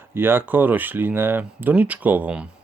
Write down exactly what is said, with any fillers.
jako roślinę doniczkową.